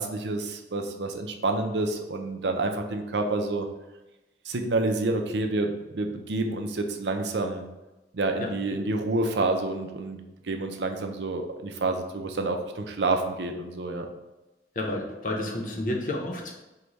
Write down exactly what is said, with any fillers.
Herzliches, was was Entspannendes und dann einfach dem Körper so signalisieren: „Okay, wir wir begeben uns jetzt langsam, ja, in Ja. die in die Ruhephase und und begeben uns langsam so in die Phase zu, wo es dann auch Richtung Schlafen geht“ und so, ja. Ja, weil weil das funktioniert ja oft.